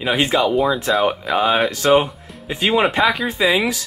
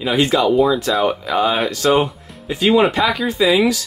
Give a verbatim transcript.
you know, he's got warrants out. Uh, so if you want to pack your things